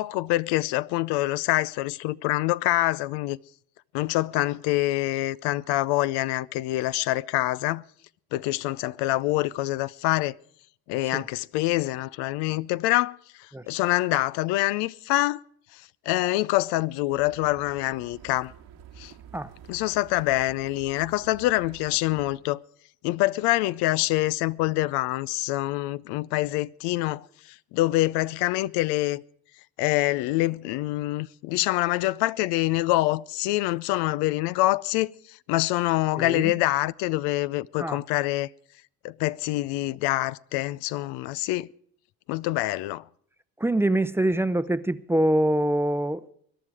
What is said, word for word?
poco perché s- appunto lo sai, sto ristrutturando casa, quindi non c'ho tante, tanta voglia neanche di lasciare casa, perché ci sono sempre lavori, cose da fare e Sì, anche spese naturalmente, però certo. sono andata due anni fa eh, in Costa Azzurra a trovare una mia amica. Ah, Sono stata bene lì, la Costa Azzurra mi piace molto, in particolare mi piace Saint Paul de Vence, un, un paesettino dove praticamente le, eh, le, mm, diciamo la maggior parte dei negozi non sono veri negozi, ma sono gallerie sì. d'arte dove ve- puoi Ah, comprare eh, pezzi di d'arte, insomma, sì, molto bello. quindi mi stai dicendo che tipo